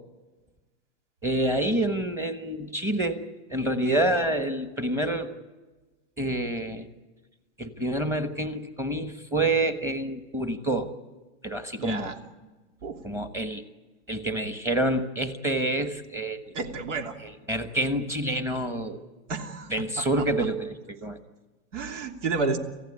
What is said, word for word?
Eh, ahí en, en Chile, en realidad, el primer, eh, el primer merquén que comí fue en Curicó, pero así Ya. como, Uf, como el, el que me dijeron, este es el, este, bueno. el merquén chileno del sur que te lo tenés que comer. ¿Qué te parece?